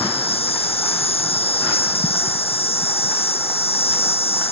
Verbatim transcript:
(no speech)